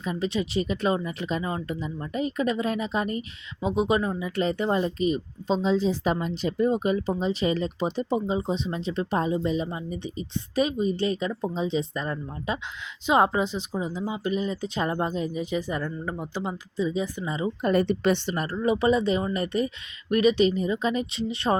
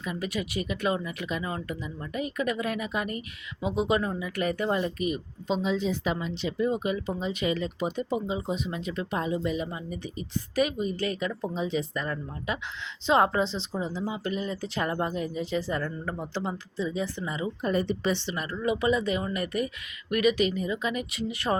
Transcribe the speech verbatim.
కనిపించే చీకట్లో ఉన్నట్లుగానే ఉంటుందన్నమాట. ఇక్కడ ఎవరైనా కానీ మొక్కుకొని ఉన్నట్లయితే వాళ్ళకి పొంగల్ చేస్తామని చెప్పి, ఒకవేళ పొంగల్ చేయలేకపోతే పొంగల్ కోసం అని చెప్పి పాలు బెల్లం అన్ని ఇస్తే వీళ్ళే ఇక్కడ పొంగల్ చేస్తారనమాట. సో ఆ ప్రాసెస్ కూడా ఉంది. మా పిల్లలు అయితే చాలా బాగా ఎంజాయ్ చేశారనమాట. మొత్తం అంతా తిరిగేస్తున్నారు, కళ తిప్పేస్తున్నారు. లోపల దేవుణ్ణి అయితే వీడియో తీయనిరు, కానీ చిన్న షార్ట్